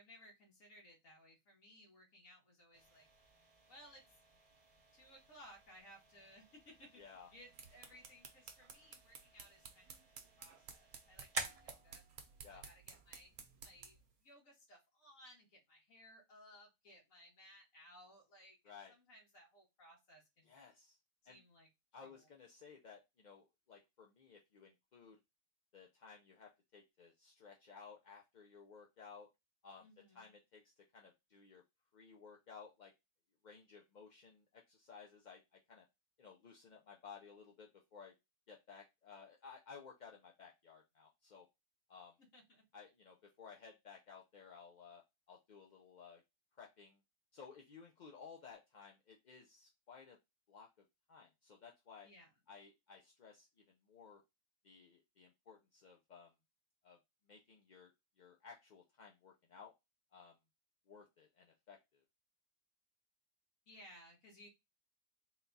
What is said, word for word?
I've never considered it that way. For me, working out was always like, well, it's two o'clock. I have to yeah. get everything. Because for me, working out is kind of a process. I like to do yoga. Yeah. I gotta get my, my yoga stuff on, get my hair up, get my mat out. Like right. sometimes that whole process can yes. seem and like trouble. I was gonna say that, you know, like for me, if you include the time you have to take to stretch out after your workout, um, mm-hmm. the time it takes to kind of do your pre-workout, like range of motion exercises. I, I kind of, you know, loosen up my body a little bit before I get back. Uh, I, I work out in my backyard now. So, um, I, you know, before I head back out there, I'll, uh, I'll do a little, uh, prepping. So if you include all that time, it is quite a block of time. So that's why yeah. I, I stress even more the, the importance of, um, of making your, your actual time working out, um, worth it and effective. Yeah, because you